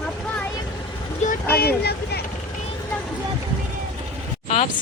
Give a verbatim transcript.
आप